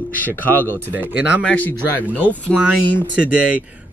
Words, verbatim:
Chicago today, and I'm actually driving. No flying today.